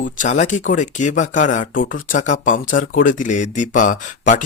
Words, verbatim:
চালাকি করে কে বা কারা টোটোর চাকা পাংচার করে দিলে দীপা